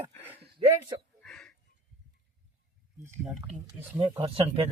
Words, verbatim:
डेढ़ सौ। इस लड़की इसमें घर्षण पैदा